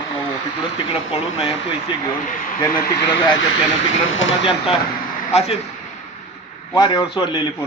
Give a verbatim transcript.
तिकडं तिकडं पळू नये पैसे घेऊन त्यानं तिकडं जायचं त्यानं तिकडं कोणा जनता अशीच वाऱ्यावर सोडलेली कोण